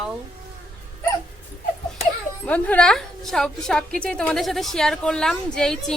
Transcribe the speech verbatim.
বন্ধুরা সব সবকিছুই তোমাদের সাথে শেয়ার করলাম যে